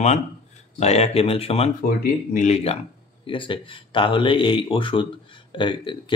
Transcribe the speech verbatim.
সমান বা এক এম এল সমান ফোরটি মিলিগ্রাম, ঠিক আছে। তাহলে এই ওষুধ